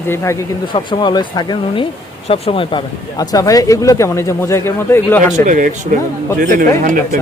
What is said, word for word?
যে ভাইকে কিন্তু সবসময় অলওয়েজ থাকেন, উনি সবসময় পাবেন। আচ্ছা ভাই, এগুলো কেমন? এই যে মোজাইকের মতো, এগুলো হান্ড্রেড টাকা।